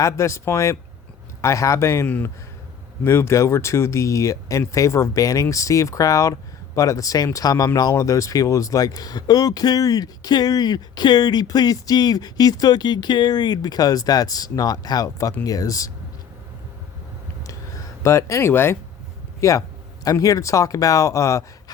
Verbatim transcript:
At this point, I have been moved over to the in favor of banning Steve crowd, but at the same time, I'm not one of those people who's like, oh, carried, carried, carried, he plays Steve, he's fucking carried, because that's not how it fucking is. But anyway, yeah, I'm here to talk about uh,